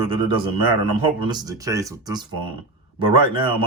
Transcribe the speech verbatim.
that it doesn't matter. And I'm hoping this is the case with this phone. But right now, my